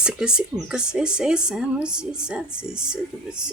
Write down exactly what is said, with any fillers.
C'est classique, c'est